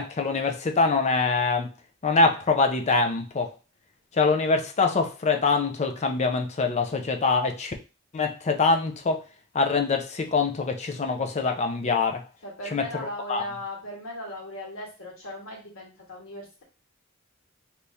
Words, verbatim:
che l'università non è, non è a prova di tempo. Cioè l'università soffre tanto il cambiamento della società e ci mette tanto a rendersi conto che ci sono cose da cambiare. Cioè, per, ci me mette la laurea, per me la laurea all'estero, cioè ormai è diventata università